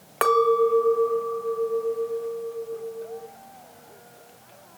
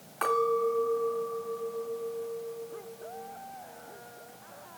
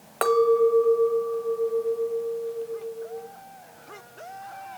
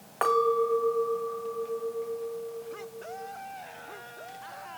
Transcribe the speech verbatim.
(no speech)